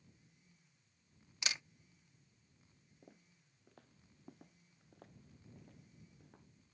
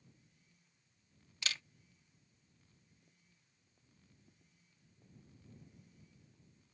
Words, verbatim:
(no speech)